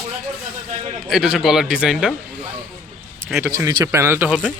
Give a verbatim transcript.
এটা হচ্ছে গলার ডিজাইনটা, এটা হচ্ছে নিচে প্যানেলটা হবে।